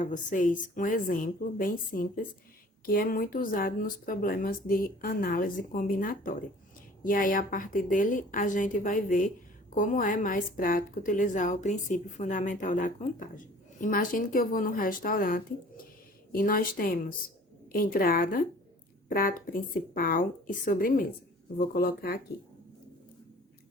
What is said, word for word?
a vocês um exemplo bem simples que é muito usado nos problemas de análise combinatória. E aí, a partir dele, a gente vai ver como é mais prático utilizar o princípio fundamental da contagem. Imagine que eu vou num restaurante e nós temos entrada, prato principal e sobremesa. Eu vou colocar aqui.